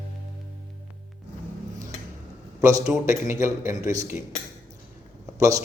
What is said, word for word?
Plus two technical entry scheme. Plus